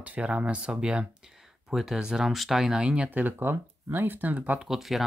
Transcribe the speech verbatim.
Otwieramy sobie płytę z Rammsteina i nie tylko. No i w tym wypadku otwieramy